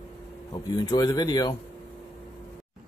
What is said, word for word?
Hope you enjoy the video.